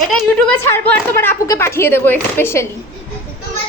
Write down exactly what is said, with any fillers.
এটা ইউটিউবে ছাড়বো আর তোমার আপুকে পাঠিয়ে দেবো স্পেশালি।